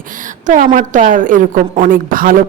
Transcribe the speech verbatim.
তো আমার তো আর এরকম অনেক ভালো